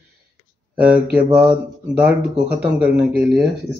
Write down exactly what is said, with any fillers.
के बाद दर्द को ख़त्म करने के लिए इस